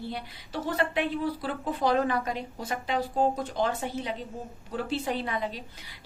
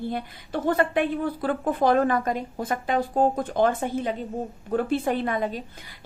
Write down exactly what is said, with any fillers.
है, तो हो सकता है कि वो उस ग्रुप को फॉलो ना करे, हो सकता है उसको कुछ और सही लगे, वो ग्रुप ही सही ना लगे।